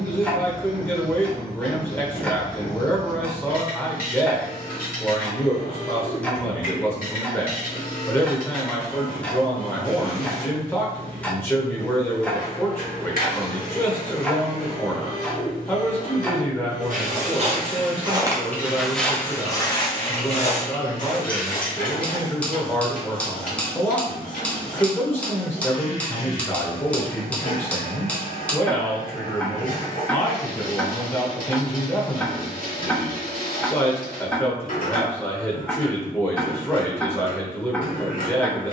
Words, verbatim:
As if I couldn't get away from Graham's extract, and wherever I saw it, I gagged, for I knew it was costing me money that wasn't coming back. But every time I clerked to draw on my horns, Jim talked to me and showed me where there was a fortune waiting for me just around the corner. I was too busy that morning to clerk, so I sent word that I would fix it up. And when I was driving by there next day, the painters were hard at work on it. Philosophy. Could those things ever become as valuable as people keep saying? Well, Trigger admitted, I could get along without the things indefinitely. Besides, I felt that perhaps I hadn't treated the boy just right, as I had delivered quite a jag of the